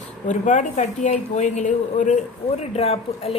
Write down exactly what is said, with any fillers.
ഒരുപാട് കട്ടിയായി പോയെങ്കിൽ ഒരു ഒരു ഡ്രാപ്പ് അല്ലെ